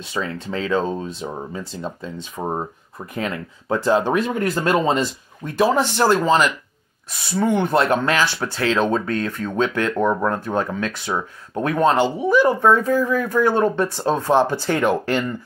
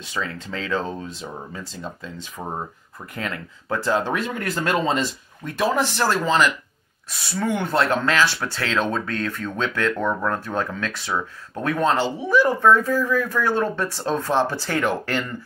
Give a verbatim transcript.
straining tomatoes or mincing up things for, for canning. But uh, the reason we're going to use the middle one is we don't necessarily want it smooth like a mashed potato would be if you whip it or run it through like a mixer. But we want a little, very, very, very, very little bits of uh, potato in